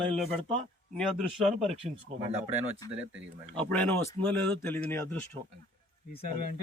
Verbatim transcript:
లైన్లో పెడతా, నీ అదృష్టాన్ని పరీక్షించుకోవాలి. అప్పుడైనా వచ్చిందో లేదో తెలియదు, అప్పుడైనా వస్తుందో లేదో తెలియదు, నీ అదృష్టం. ఈసారి అంటే